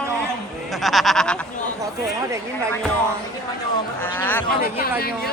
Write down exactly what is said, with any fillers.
ขอโทษเขาเด็กยิ่งใบยองเขาเด็กยิ่งใบยอง